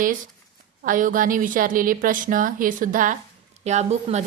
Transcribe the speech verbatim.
आयोगाने विचारलेले प्रश्न हे सुद्धा या बुकमध्ये